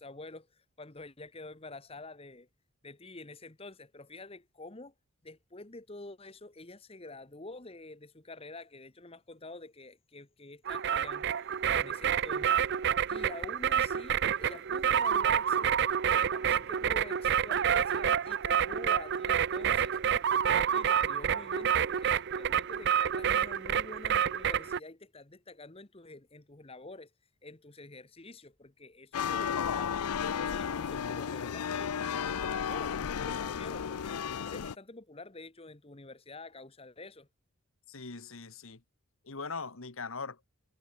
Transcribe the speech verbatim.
abuelos cuando ella quedó embarazada de, de ti en ese entonces. Pero fíjate cómo después de todo eso, ella se graduó de, de su carrera, que de hecho no me has contado de que, que, que está estudiando en ese entonces. Y aún así, ella pudo graduarse, y te estás destacando en tus, en tus labores, en tus ejercicios, porque eso es bastante popular, de hecho, en tu universidad a causa de eso. Sí, sí, sí. Y bueno, Nicanor,